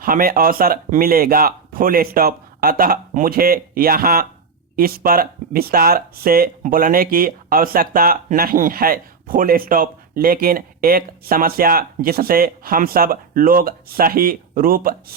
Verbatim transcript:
हमें अवसर मिलेगा, फुल स्टॉप। अतः मुझे यहाँ इस पर विस्तार से बोलने की आवश्यकता नहीं है, फुल स्टॉप। लेकिन एक समस्या जिससे हम सब लोग सही रूप